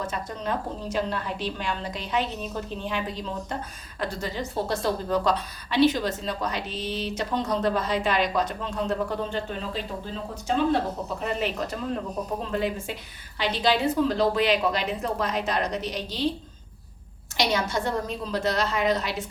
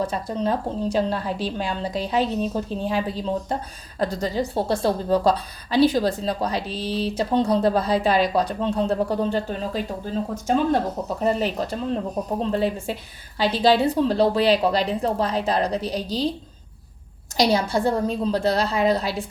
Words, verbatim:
ꯆꯥꯛ ꯆꯪꯅ ꯄꯨꯛꯅꯤꯡ ꯆꯪꯅ ꯍꯥꯏꯗꯤ ꯃꯌꯥꯝꯅ ꯀꯩ ꯍꯥꯏꯒꯤꯅꯤ ꯈꯣꯠꯈꯤꯅꯤ ꯍꯥꯏꯕꯒꯤ ꯃꯍꯨꯠꯇ ꯑꯗꯨꯗ ꯖꯁ ꯐꯣꯀꯁ ꯇꯧꯕꯤꯕꯀꯣ ꯑꯅꯤꯁꯨꯕꯁꯤꯅꯀꯣ ꯍꯥꯏꯗꯤ ꯆꯠꯐꯝ ꯈꯪꯗꯕ ꯍꯥꯏꯇꯥꯔꯦꯀꯣ ꯆꯠꯐꯝ ꯈꯪꯗꯕ ꯀꯗꯣꯝ ꯆꯠꯇꯣꯏꯅꯣ ꯀꯩ ꯇꯧꯗꯣꯏꯅꯣ ꯈꯣꯠ ꯆꯃꯝꯅꯕ ꯈꯣꯠꯄ ꯈꯔ ꯂꯩꯀꯣ ꯆꯃꯝꯅꯕ ꯈꯣꯠꯄꯒꯨꯝꯕ ꯂꯩꯕꯁꯦ ꯍꯥꯏꯗꯤ ꯒꯥꯏꯗꯦꯟꯁꯀꯨꯝꯕ ꯂꯧꯕ ꯌꯥꯏꯀꯣ ꯒꯥꯏꯗꯦꯟꯁ ꯂꯧꯕ ꯍꯥꯏꯇꯥꯔꯒꯗꯤ ꯑꯩꯒꯤ ꯑꯩꯅ ꯌꯥꯝ ꯊꯥꯖꯕ ꯃꯤꯒꯨꯝꯕꯗꯒ ꯍꯥꯏꯔꯒ ꯍꯥꯏꯗꯤ